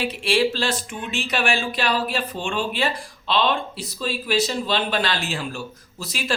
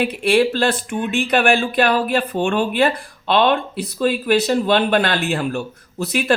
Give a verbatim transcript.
ए plus two D का value क्या हो गया, फोर हो गया, और इसको इक्वेशन वन बना लिए हम लोग। उसी तरह